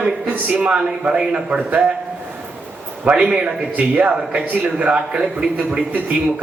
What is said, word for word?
விட்டு சீமானை பலகீனப்படுத்த வலிமை இழக்க செய்ய அவர் கட்சியில் இருக்கிற ஆட்களை பிடித்து பிடித்து திமுக